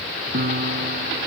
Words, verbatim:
(no speech)